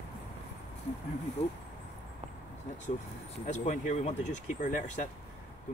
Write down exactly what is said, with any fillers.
There we go. So at this point here we want to just keep our letter set